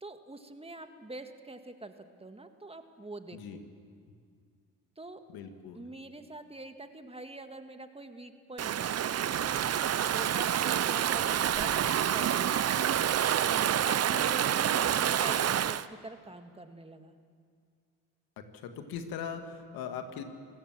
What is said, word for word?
तो उसमें आप बेस्ट कैसे कर सकते हो ना, तो आप वो जी, देखो। तो बिल्कुल। मेरे साथ यही था कि भाई अगर मेरा कोई वीक पॉइंट है ना, तो मैं वो सब चीज़ें कर कर कर मेरे लिए वो एक ऑटोमेटिक की तरह काम करने लगा। अच्छा, तो किस तरह अ, आपकी